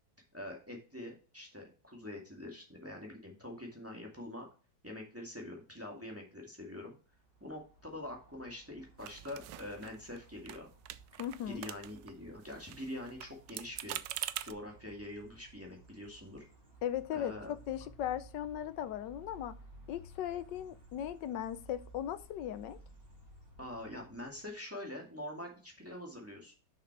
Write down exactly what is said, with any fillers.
Ee, etli işte kuzu etidir veya ne bileyim tavuk etinden yapılma yemekleri seviyorum. Pilavlı yemekleri seviyorum. Bu noktada da aklıma işte ilk başta e, mensef geliyor. Hı hı. Biryani geliyor. Gerçi biryani çok geniş bir coğrafyaya yayılmış bir yemek biliyorsundur. Evet, evet, Ee, çok değişik versiyonları da var onun ama ilk söylediğin neydi, mensef? O nasıl bir yemek? aa, ya mensef şöyle normal iç pilav hazırlıyorsun.